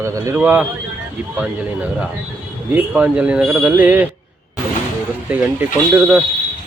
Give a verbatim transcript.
ಭಾಗದಲ್ಲಿರುವ ದೀಪಾಂಜಲಿ ನಗರ. ದೀಪಾಂಜಲಿ ನಗರದಲ್ಲಿ ರಸ್ತೆಗೆ ಅಂಟಿಕೊಂಡಿರುವ